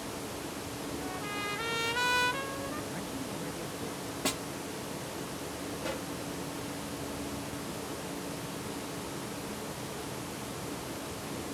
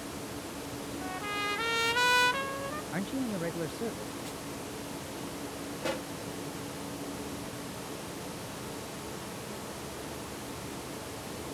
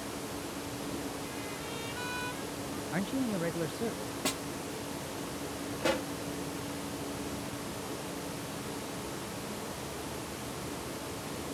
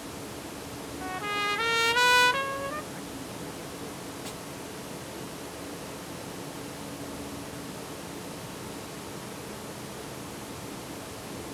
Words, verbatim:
Aren't you in the regular suit?